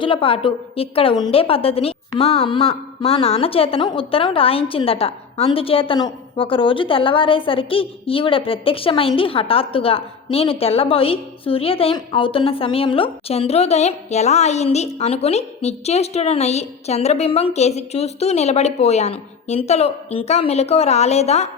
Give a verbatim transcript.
రోజుల పాటు ఇక్కడ ఉండే పద్ధతిని మా అమ్మ మా నాన్న చేతను ఉత్తరం రాయించిందట. అందుచేతను ఒకరోజు తెల్లవారేసరికి ఈవిడ ప్రత్యక్షమైంది హఠాత్తుగా. నేను తెల్లబోయి సూర్యోదయం అవుతున్న సమయంలో చంద్రోదయం ఎలా అయ్యింది అనుకుని నిశ్చేష్టుడనయ్యి చంద్రబింబం కేసి చూస్తూ నిలబడిపోయాను. ఇంతలో ఇంకా మెలకువ రాలేదా